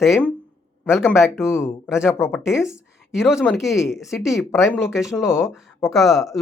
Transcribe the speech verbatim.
నమస్తే, welcome back to Raza properties. ఈరోజు మనకి సిటీ ప్రైమ్ లొకేషన్లో ఒక